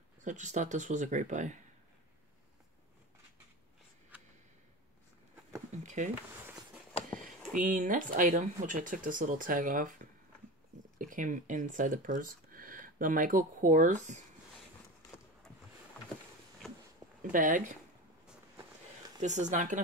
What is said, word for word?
I just thought this was a great buy. Okay. The next item, which I took this little tag off, it came inside the purse. The Michael Kors bag. This is not going to